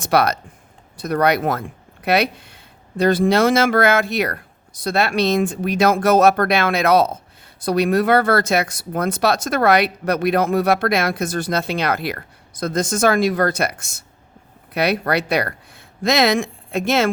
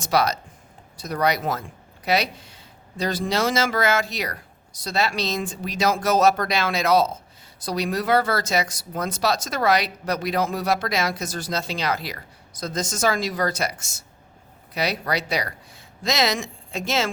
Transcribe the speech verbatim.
spot, to the right one, okay? There's no number out here, so that means we don't go up or down at all. So we move our vertex one spot to the right, but we don't move up or down because there's nothing out here. So this is our new vertex, okay, right there. Then, again,